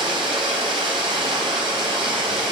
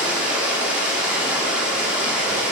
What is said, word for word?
(no speech)